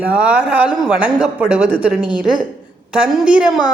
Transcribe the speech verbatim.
எல்லாராலும் வணங்கப்படுவது திருநீறு. தந்திரமாக